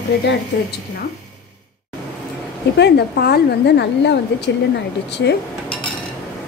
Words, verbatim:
செப்பரேட்டாக எடுத்து வச்சுக்கலாம். இப்போ இந்த பால் வந்து நல்லா வந்து சில்லுன்னு ஆகிடுச்சு.